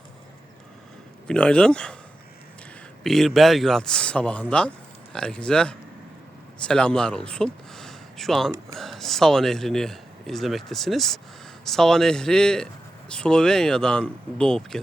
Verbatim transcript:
Günaydın. Bir Belgrad sabahından herkese selamlar olsun. Şu an Sava Nehri'ni izlemektesiniz. Sava Nehri Slovenya'dan doğup gelen